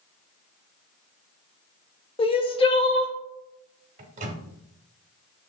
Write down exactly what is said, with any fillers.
Please don't.